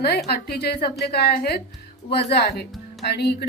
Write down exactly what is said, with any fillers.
नाही, अठ्ठेचाळीस आपले काय आहेत, वजा आहेत. आणि इकडे